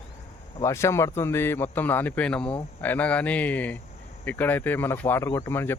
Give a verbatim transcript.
వర్షం పడుతుంది, మొత్తం నానిపోయినాము. అయినా కానీ ఇక్కడైతే మనకు వాటర్ కొట్టమని చెప్పి